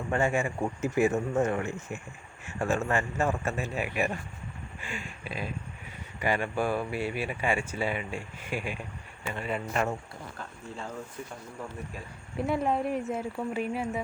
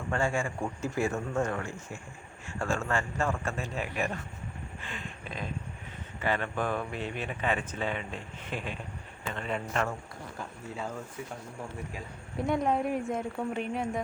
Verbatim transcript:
നമ്മളങ്ങനെ കുട്ടി പെരുന്ന കളി, അതുകൊണ്ട് നല്ല ഉറക്കം തന്നെയാണ് കയറാം. കാരണം ഇപ്പോൾ ബേബീനെ കരച്ചിലായോണ്ടേ ഞങ്ങൾ രണ്ടാളും നിലാവസ് കണ്ണും തുറന്നിരിക്കല. പിന്നെ എല്ലാവരും വിചാരിക്കും റീനു എന്താ